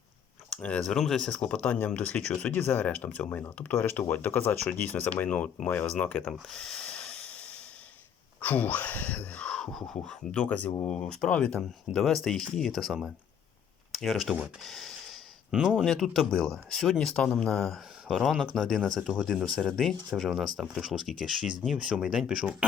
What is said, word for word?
звернутися з клопотанням до слідчого судді за арештом цього майна. Тобто арештувати, доказати, що дійсно це майно має ознаки там, фух, фух, фух, фух, доказів у справі, там, довести їх і те саме. І арештувати. Ну, не тут-то було. Сьогодні станом на ранок, на одинадцяту годину середи, це вже у нас там пройшло скільки, шість днів, сьомий день пішов.